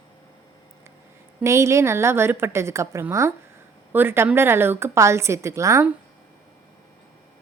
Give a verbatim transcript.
நெய்யிலே நல்லா வறுபட்டதுக்கப்புறமா ஒரு டம்ளர் அளவுக்கு பால் சேர்த்துக்கலாம்.